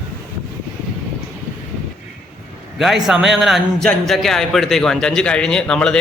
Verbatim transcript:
guys സമയം അങ്ങനെ അഞ്ച് അഞ്ചൊക്കെ ആയപ്പോഴത്തേക്കും അഞ്ചഞ്ച് കഴിഞ്ഞ് നമ്മളിത്